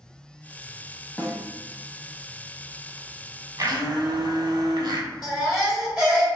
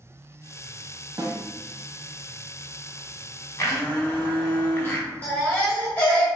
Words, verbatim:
(no speech)